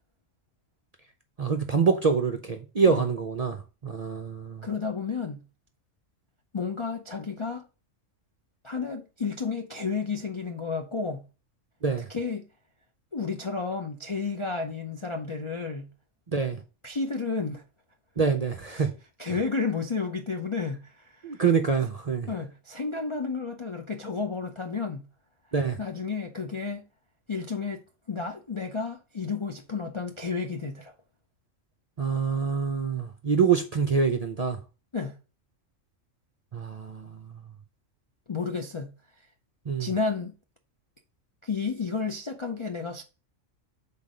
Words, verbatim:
아, 그렇게 반복적으로 이렇게 이어가는 거구나. 아, 그러다 보면 뭔가 자기가 하는 일종의 계획이 생기는 것 같고, 네, 특히 우리처럼 제의가 아닌 사람들을, 네, P들은 네, 네. 계획을 못 세우기 때문에 그러니까요. 네, 어, 생각나는 걸 갖다가 그렇게 적어 버릇하면 네. 나중에 그게 일종의 나, 내가 이루고 싶은 어떤 계획이 되더라고. 아, 이루고 싶은 계획이 된다. 네, 아, 모르겠어. 음, 지난 그 이, 이걸 시작한 게 내가